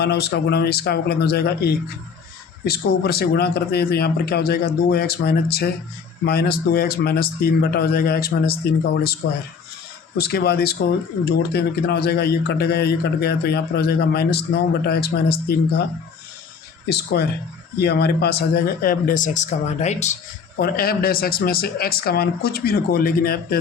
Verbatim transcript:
माना उसका गुणा में इसका अवकलन हो जाएगा एक। इसको ऊपर से गुणा करते हैं तो यहाँ पर क्या हो जाएगा दो एक्स माइनस छः माइनस दो एक्स माइनस तीन बटा हो जाएगा एक्स माइनस तीन का होल स्क्वायर। उसके बाद इसको जोड़ते हैं तो कितना हो जाएगा, ये कट गया ये कट गया तो यहाँ पर हो जाएगा माइनस नौ बटा एक्स माइनस तीन का स्क्वायर। ये हमारे पास आ जाएगा एफ डैश एक्स का मान, राइट। और एफ डैश एक्स में से एक्स का मान कुछ भी रखो लेकिन एफ